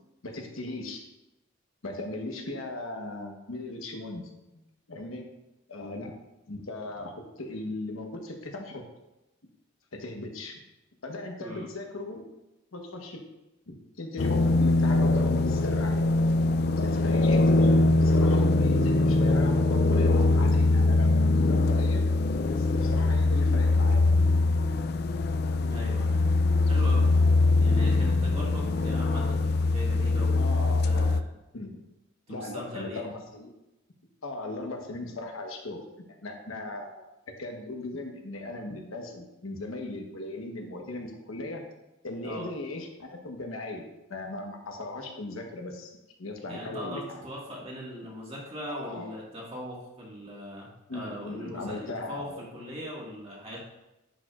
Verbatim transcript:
ما تفتيليش، ما تعمليش فيها ميدل اتشمونت، فاهمني؟ آه لا، انت حط اللي موجود في الكتاب حطه، ما تهبطش. بدل انت اللي امم بتذاكره بتخش تنتج حكم الامتحان وتاخد السر عادي. فاهمني؟ بصراحه مميزين مش بيعرفوا يطبقوا علينا انا طيب، بس بصراحه يعني اللي فارق معايا. ايوه حلو قوي. يعني هي كانت تجربه ممتعه عامه، هي جميله اه مم. لا لا، ومستمتع كانت بيها. اربع سنين. اه الاربع سنين بصراحه عشتهم. احنا احنا اكاد اجزم ان انا من الناس، من زمايلي القليلين المعتنين في الكليه اللي قدر اه يعيش حياته الجامعيه، ما ما ما حصرهاش في مذاكره بس عشان يطلع يعني انت الاول قدرت ويحقق. توفق بين المذاكرة اه والتفوق في ال آه، امم أمم، والمذا- عملتها. التفوق في الكلية والحياة